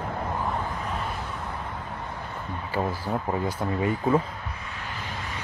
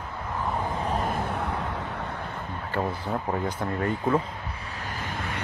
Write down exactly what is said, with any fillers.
Me acabo de estacionar, por allá está mi vehículo.